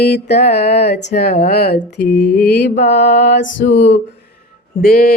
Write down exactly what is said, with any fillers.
छठी Basu दे